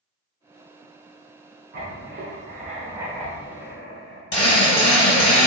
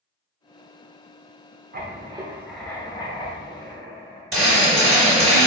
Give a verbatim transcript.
(no speech)